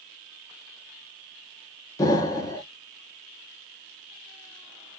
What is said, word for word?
(no speech)